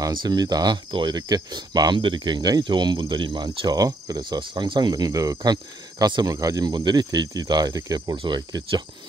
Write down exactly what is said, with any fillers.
않습니다. 또 이렇게 마음들이 굉장히 좋은 분들이 많죠. 그래서 상상 넉넉한 가슴을 가진 분들이 데이트다 이렇게 볼 수가 있겠죠.